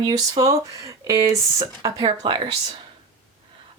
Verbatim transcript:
useful is a pair of pliers.